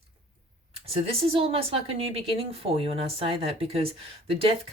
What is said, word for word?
So this is almost like a new beginning for you, and I say that because the Death